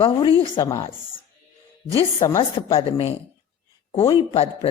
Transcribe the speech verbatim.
बहुव्रीहि समास, जिस समस्त पद में कोई पद